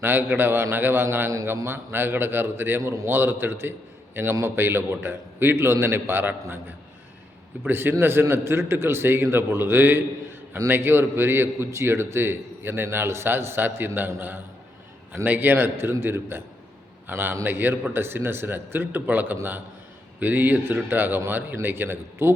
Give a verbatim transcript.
நகை கடை வா நகை வாங்கினாங்க எங்கள் அம்மா. நகை கடைக்காரருக்கு தெரியாமல் ஒரு மோதிரத்தை எடுத்து எங்கள் அம்மா பையில் போட்டேன். வீட்டில் வந்து என்னை பாராட்டினாங்க. இப்படி சின்ன சின்ன திருட்டுக்கள் செய்கின்ற பொழுது அன்றைக்கே ஒரு பெரிய குச்சி எடுத்து என்னை நாலு சாதி சாத்தியிருந்தாங்கன்னா அன்றைக்கே நான் திருந்திருப்பேன். ஆனால் அன்றைக்கி ஏற்பட்ட சின்ன சின்ன திருட்டு பழக்கம்தான் பெரிய திருட்டாக மாறி இன்றைக்கி எனக்கு தூ